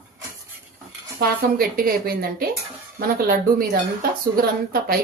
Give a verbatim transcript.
పాకం గట్టిగా అయిపోయిందంటే మనకు లడ్డు మీద అంతా షుగర్ అంతా పై